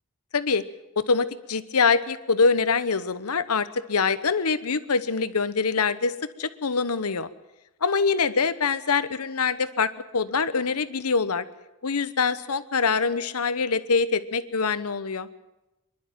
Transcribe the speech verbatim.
Tabii, otomatik G T I P kodu öneren yazılımlar artık yaygın ve büyük hacimli gönderilerde sıkça kullanılıyor. Ama yine de benzer ürünlerde farklı kodlar önerebiliyorlar. Bu yüzden son kararı müşavirle teyit etmek güvenli oluyor.